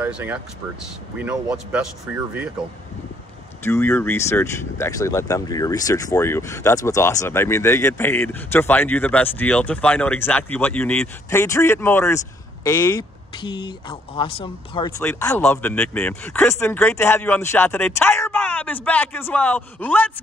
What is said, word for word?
Experts, we know what's best for your vehicle. Do your research. Actually, let them do your research for you. That's what's awesome. I mean, they get paid to find you the best deal, to find out exactly what you need. Patriot Motors, A P L, awesome parts lane. I love the nickname. Kristen, great to have you on the shot today. Tire Bob is back as well. Let's